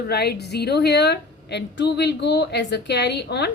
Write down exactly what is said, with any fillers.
write zero here and two will go as a carry on